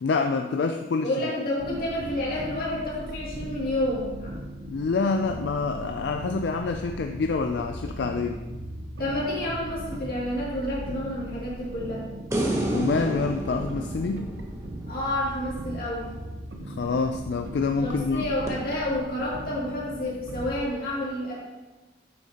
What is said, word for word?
لا ما بتبقاش في كل بقول لك الشركات. انت ممكن تعمل في العلاج الواحد تاخد فيه عشرين مليون. لا لا، ما على حسب هي عامله شركه كبيره ولا شركه عاديه. طب ما تيجي يا عم نبص في الاعلانات ونريح دماغنا من الحاجات دي كلها. وماله، يلا بتعرفي تمثلي؟ اه اعرف امثل قوي. خلاص لو كده ممكن. شخصيه واداء وكاركتر وحفظ في ثواني اعمل